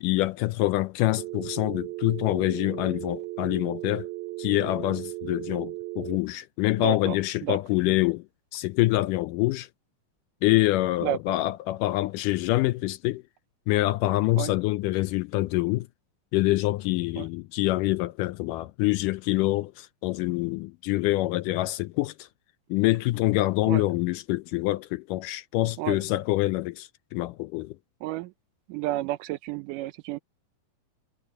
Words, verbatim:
il y a quatre-vingt-quinze pour cent de tout ton régime aliment- alimentaire qui est à base de viande rouge. Même pas, on va dire, je sais pas, poulet ou c'est que de la viande rouge. Et euh, Ouais, bah, app- apparemment, j'ai jamais testé, mais apparemment, ouais, ça donne des résultats de ouf. Il y a des gens ouais, qui, qui arrivent à perdre bah, plusieurs kilos dans une durée, on va dire, assez courte, mais tout en gardant ouais, leurs muscles, tu vois, le truc. Donc, je pense que ouais, ça corrèle avec ce que tu m'as proposé. ouais. Ben, donc c'est une, c'est une